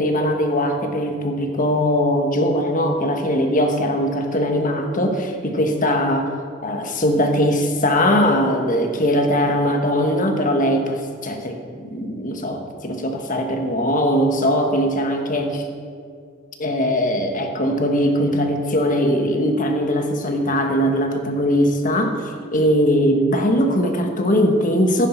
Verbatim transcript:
erano adeguate per il pubblico giovane, no? Che alla fine Lady Oscar era un cartone animato di questa uh, soldatessa uh, che in realtà era una donna, però lei, cioè, non so, si faceva passare per un uomo, non so, quindi c'era anche eh, ecco, un po' di contraddizione in termini della sessualità della, della protagonista, e bello come cartone, intenso.